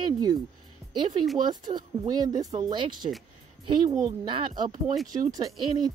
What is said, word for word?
you, if he was to win this election, he will not appoint you to anything.